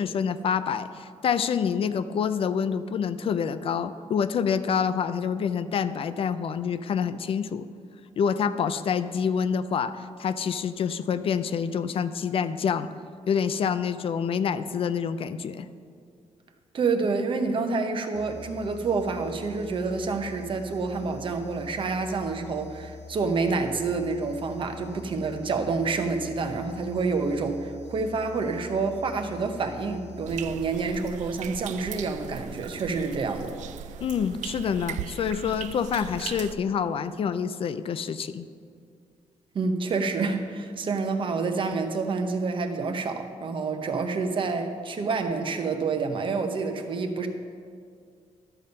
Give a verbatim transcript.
顺的发白，但是你那个锅子的温度不能特别的高，如果特别的高的话，它就会变成淡白淡黄，就是看得很清楚。如果它保持在低温的话，它其实就是会变成一种像鸡蛋酱，有点像那种美乃滋的那种感觉。对对对，因为你刚才一说这么个做法，我其实就觉得像是在做汉堡酱或者沙鸭酱的时候做美乃滋的那种方法，就不停的搅动生的鸡蛋，然后它就会有一种挥发或者是说化学的反应，有那种黏黏稠稠像酱汁一样的感觉，确实是这样的。嗯，是的呢，所以说做饭还是挺好玩挺有意思的一个事情。嗯，确实，虽然的话我在家里面做饭机会还比较少，然后主要是在去外面吃的多一点嘛，因为我自己的厨艺不是